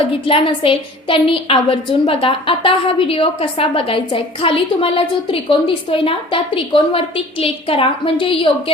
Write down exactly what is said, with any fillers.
बघितला नसेल त्यांनी आवर्जून बघा। आता हा व्हिडिओ कसा बघायचा आहे, खाली तुम्हाला जो त्रिकोण दिसतोय ना त्या त्रिकोण वरती क्लिक करा, म्हणजे योग्य